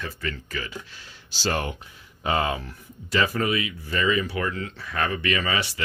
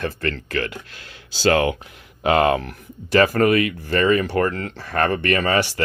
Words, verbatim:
have been good. So um, definitely very important. Have a B M S that